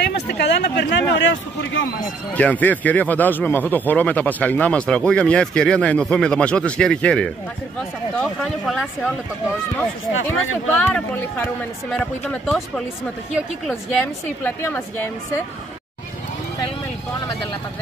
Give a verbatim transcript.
Είμαστε καλά να περνάμε ωραία στο χωριό μας. Και ανθή ευκαιρία, φαντάζομαι, με αυτό το χορό με τα πασχαλινά μας τραγούδια, μια ευκαιρία να ενωθούμε δαμασιώτες χέρι-χέρι. Ακριβώς αυτό. Χρόνια πολλά σε όλο τον κόσμο. Σωστά, είμαστε πάρα πολλά. πολύ χαρούμενοι σήμερα που είδαμε τόσο πολύ συμμετοχή. Ο κύκλος γέμισε, η πλατεία μας γέμισε. Θέλουμε λοιπόν να μεταλαπαδεύουμε